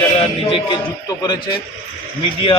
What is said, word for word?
যারা নিজেকে যুক্ত করেছে মিডিয়া